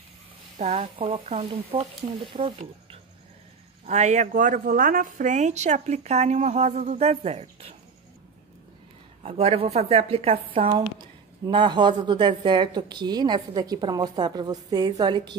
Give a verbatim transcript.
tá? Colocando um pouquinho do produto. Aí, agora, eu vou lá na frente aplicar em uma rosa do deserto. Agora, eu vou fazer a aplicação na rosa do deserto aqui, nessa daqui, pra mostrar pra vocês. Olha aqui.